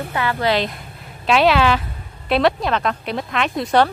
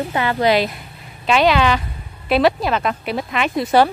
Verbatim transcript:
Chúng ta về cái uh, cây mít nha bà con, cây mít Thái siêu sớm.